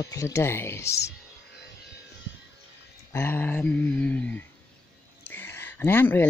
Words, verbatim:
couple of days. Um, and I haven't really